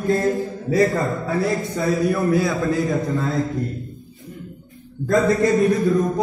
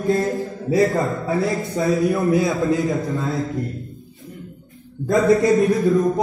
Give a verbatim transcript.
के लेकर अनेक शैलियों में अपनी रचनाएं की। गद्य के विविध रूपों